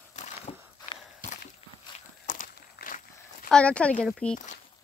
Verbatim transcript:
Oh, I'm trying to get a peek.